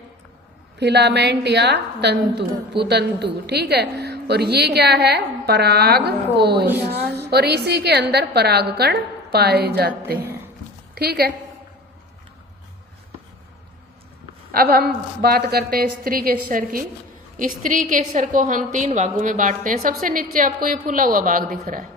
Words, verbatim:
Filament या तंतु, पुतंतु, ठीक है। और ये क्या है, पराग कोश, और इसी के अंदर परागकण पाए जाते हैं, ठीक है। अब हम बात करते हैं स्त्री केसर की। स्त्री केसर को हम तीन भागों में बांटते हैं। सबसे नीचे आपको ये फूला हुआ भाग दिख रहा है,